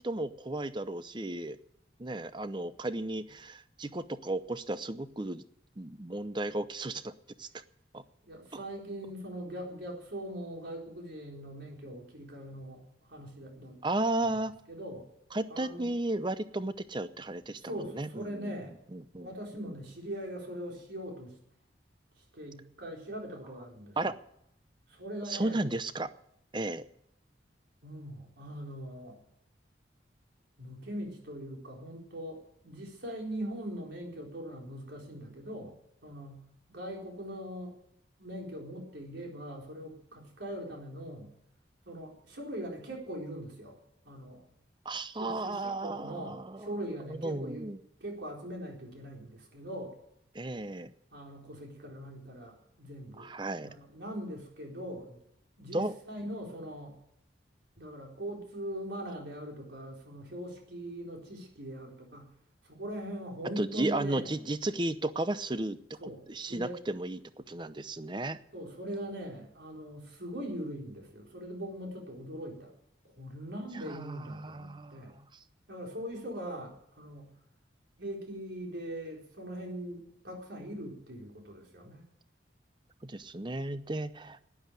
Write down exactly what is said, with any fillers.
人も怖いだろうし、ね、あの仮に事故とか起こしたらすごく問題が起きそうじゃないですか。あ、いや、最近その逆、逆走も外国人の免許切り替えの話だ、だったんですあけど、ー、簡単あの、に割と持てちゃうってあれでしたもんそう、ね。うんそれね、うんうんうんうん。私もね、知り合いがそれをしようとし、して一回調べたことがあるんですよ。あら、それがそうなんね、ですか。ええ。うん、あの、抜け道というか、本当、実際日本の免許を取るのは難しいんだけど、その外国の免許を持っていれば、それを書き換えるための、その書類がね、結構いるんですよ。あの、取捨施行の書類がはあ、ね、結構いうん、結構集めないといけないんですけど、ええ、あの戸籍から何から全部。はい。あのなんですけど、実と、際のその、だから交通マナーであるとか、その標識の知識であるとか、そこら辺はあと、本当じ、あの、じ、にね、実技とかはするってこと、そう。しなくてで、もいいってことなんですね。そう、それがね、あの、すごい緩いんですよ。それで僕もちょっと驚いた。こんないやんでいいんだと思って。ー、だからそういう人が、あの、平気でその辺にたくさんいるっていうことですよね。そうですね。で、